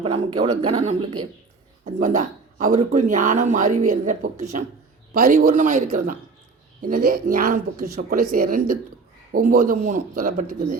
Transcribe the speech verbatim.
அப்போ நமக்கு எவ்வளோ கனம் நம்மளுக்கு. அது மாதிரி தான் அவருக்குள் ஞானம் அறிவு என்ற பொக்கிஷம் பரிபூர்ணமாக இருக்கிறது தான். என்னது ஞானம் பொக்கிஷம் கொலை செய்ய ரெண்டு ஒம்பது மூணு சொல்லப்பட்டிருக்குது.